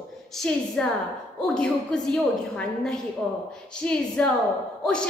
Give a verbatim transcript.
Shiza, Ogi Hokuzi Yogi, Nahi O, Shizo, Osha.